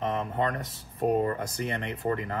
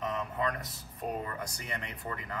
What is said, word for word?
um, harness for a C M eight forty-nine.